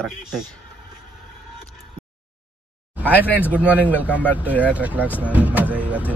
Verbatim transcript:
Correct. Hi friends, good morning, welcome back to AR truck vlogs. ನಾನು ಮಾಜ ಇವತ್ತು